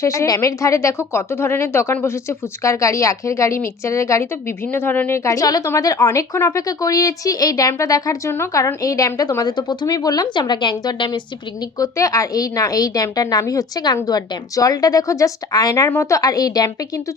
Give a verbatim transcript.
ড্যামের ধারে দেখো কত ধরনের দোকান বসেছে, ফুচকার গাড়ি, আখের গাড়ি, মিক্সচারের গাড়ি, তো বিভিন্ন ধরনের গাড়ি। চলো তোমাদের অনেকক্ষণ অপেক্ষা করিয়েছি এই ড্যামটা দেখার জন্য, কারণ এই ড্যামটা তোমাদের তো প্রথমেই বললাম যে আমরা গাংদুয়ার ড্যাম এসেছি পিকনিক করতে, আর এই না এই ড্যামটার নামই হচ্ছে গাংদুয়ার ড্যাম। জলটা দেখো জাস্ট আয়নার মতো, আর এই ড্যাম্পে কিন্তু